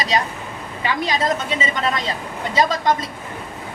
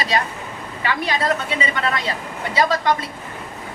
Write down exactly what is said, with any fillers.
Ya, kami adalah bagian daripada rakyat, pejabat publik.